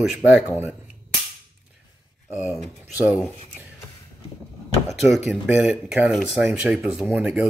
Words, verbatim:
push back on it. Um, so I took and bent it kind of the same shape as the one that goes